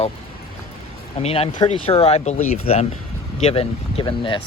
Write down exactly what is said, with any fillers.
I mean, I'm pretty sure I believe them, given given this.